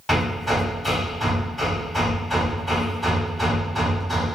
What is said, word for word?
(no speech)